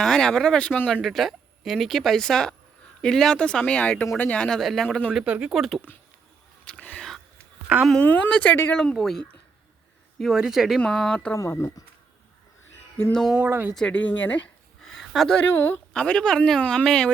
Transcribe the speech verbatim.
ഞാൻ അവരുടെ വിഷമം കണ്ടിട്ട് എനിക്ക് പൈസ ഇല്ലാത്ത സമയമായിട്ടും കൂടെ ഞാനത് എല്ലാം കൂടെ നുള്ളിപ്പെറുക്കി കൊടുത്തു. ആ മൂന്ന് ചെടികളും പോയി, ഈ ഒരു ചെടി മാത്രം വന്നു. ഇന്നോളം ഈ ചെടി ഇങ്ങനെ, അതൊരു അവർ പറഞ്ഞു, അമ്മേ